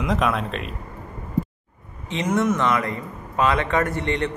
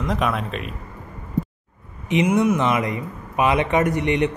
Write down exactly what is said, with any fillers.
എന്ന് കാണാൻ കഴിയും. ഇന്നും നാളെയും പാലക്കാട് ജില്ലയിലെ